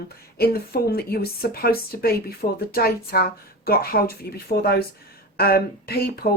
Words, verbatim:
in the form that you were supposed to be before the data got hold of you, before those um, people